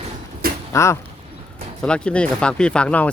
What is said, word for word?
เอาสำหรับคลิปนี้ก็ฝากพี่ฝากน้อง